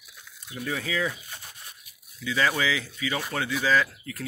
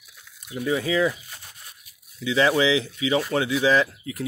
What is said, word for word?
like I'm doing here. You do that way. If you don't want to do that, you can